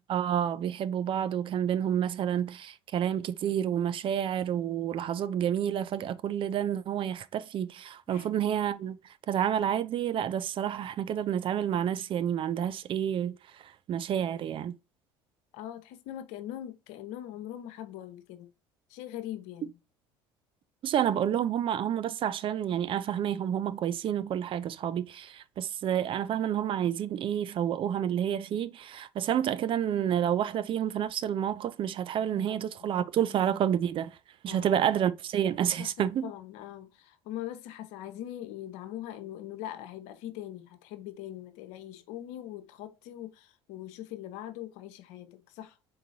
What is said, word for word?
آه، بيحبوا بعض وكان بينهم مثلا كلام كتير ومشاعر ولحظات جميلة، فجأة كل ده ان هو يختفي والمفروض ان هي تتعامل عادي. لا، ده الصراحة احنا كده بنتعامل مع ناس يعني ما عندهاش ايه مشاعر يعني. اه، تحس ان هما كأنهم كأنهم عمرهم ما حبوا قبل كده. شيء غريب يعني. بصي انا بقول لهم هم هم بس عشان يعني انا فاهماهم هم كويسين وكل حاجه صحابي، بس انا فاهمه ان هم عايزين ايه يفوقوها من اللي هي فيه. بس انا متاكده ان لو واحده فيهم في نفس الموقف مش هتحاول ان هي تدخل على طول في علاقه جديده، مش اه، هتبقى قادره نفسيا اساسا. طبعا. اه، هما بس حس عايزين يدعموها انه انه لا، هيبقى فيه تاني، هتحبي تاني، ما تقلقيش، قومي وتخطي و- وشوفي اللي بعده وعيشي حياتك، صح.